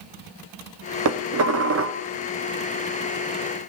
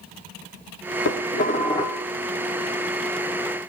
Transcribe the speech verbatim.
(no speech)